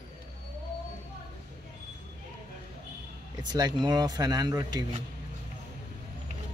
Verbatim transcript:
It's like more of an Android T V.